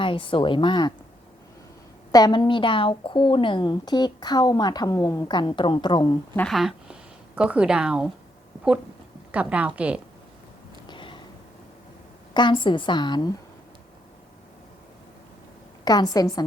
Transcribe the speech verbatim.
สวยมากแต่มันมีดาวคู่หนึ่งที่เข้ามาทำมุมกันตรงๆนะคะก็คือดาวพุธกับดาวเกตการสื่อสารการเซ็นสัญ